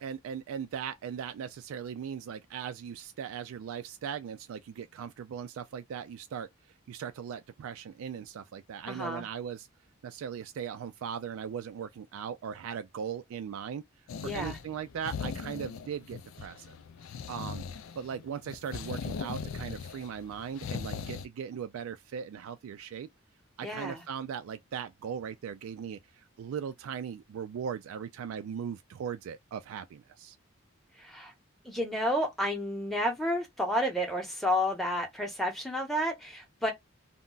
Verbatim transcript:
and and and that and that necessarily means like as you sta as your life stagnates, like you get comfortable and stuff like that, you start you start to let depression in and stuff like that. Uh-huh. I know when I was necessarily a stay-at-home father and I wasn't working out or had a goal in mind or yeah. anything like that, I kind of did get depressive. Um, but like once I started working out to kind of free my mind and like get get into a better fit and a healthier shape, I yeah. kind of found that like that goal right there gave me little tiny rewards every time I moved towards it of happiness. You know, I never thought of it or saw that perception of that, but